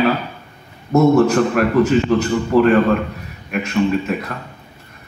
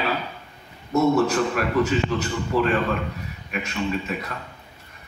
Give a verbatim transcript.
বহু বছর, প্রায় পঁচিশ বছর পরে আবার একসঙ্গে দেখা।